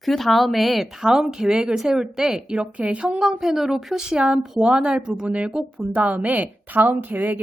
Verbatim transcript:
그 다음에 다음 계획을 세울 때 이렇게 형광펜으로 표시한 보완할 부분을 꼭 본 다음에 다음 계획에